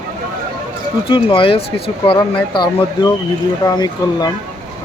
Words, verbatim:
প্রচুর নয়েজ, কিছু করার নাই, তার মধ্যেও ভিডিওটা আমি করলাম।